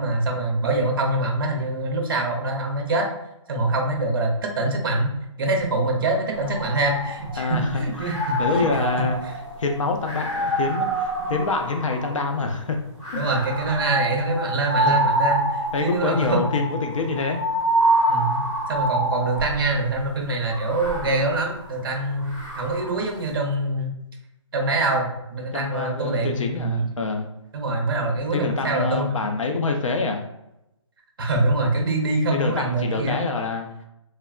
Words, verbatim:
Mà xong rồi bảo vệ con không, nhưng mà ông đó hình như lúc sau ông đó ông nó chết, xong ngộ không mới được gọi là thức tỉnh sức mạnh, kiểu thấy sư phụ mình chết mới thức tỉnh sức mạnh thêm. À, kiểu như là hiến máu tăng đam, hiến hiến bạn hiến thầy tăng đam mà. Đúng rồi, cái cái nó ra vậy thôi, cái mạnh lên mạnh lên mạnh lên. Đấy cũng có nhiều phim có tình tiết như thế. Ừ. Xong rồi còn còn Đường Tăng nha, Đường Tăng trong phim này là kiểu ghê gớm lắm. Đường Tăng không có yếu đuối giống như trong trong đấy đâu. Đường Tăng là tu luyện chính à. Ờ. Đúng rồi, mới đầu là cái yếu đuối, sau là tu. Bản đấy cũng hơi phế à. Ờ đúng rồi, cái đi đi không. Đường Tăng chỉ được cái là